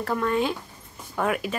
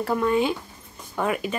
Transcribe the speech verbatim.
कमाए हैं। और इधर